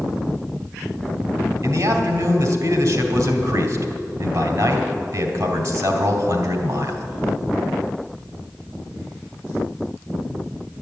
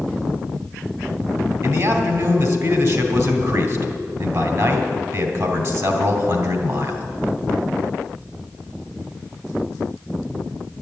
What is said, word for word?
In the afternoon, the speed of the ship was increased, and by night, they had covered several hundred miles.